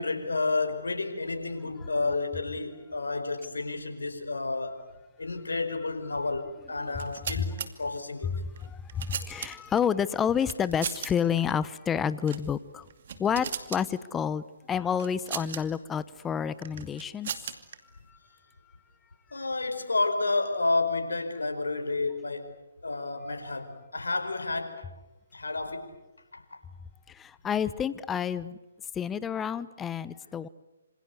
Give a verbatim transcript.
read, uh, reading anything good. Uh, literally, uh, I just finished this uh, incredible novel, and I'm still processing it. Oh, that's always the best feeling after a good book. What was it called? I'm always on the lookout for recommendations. Uh, it's called the uh, Midnight Library by uh, Matt Haig. Have you had had of it? I think I've seen it around and it's the one.